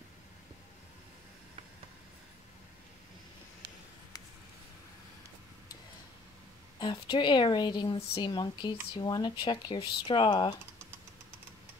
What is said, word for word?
After aerating the sea monkeys, you want to check your straw